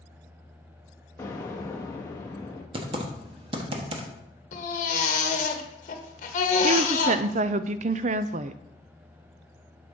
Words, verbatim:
Here's a sentence I hope you can translate.